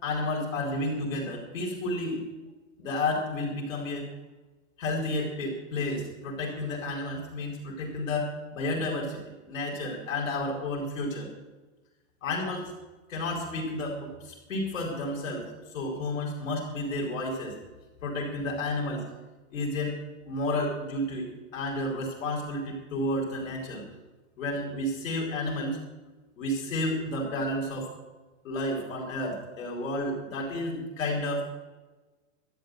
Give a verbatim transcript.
animals are living together peacefully, the earth will become a healthier place. Protecting the animals means protecting the biodiversity, nature, and our own future. Animals cannot speak the speak for themselves, so humans must be their voices. Protecting the animals is a moral duty and a responsibility towards the nature. When we save animals, we save the balance of life on earth. A world that is kind of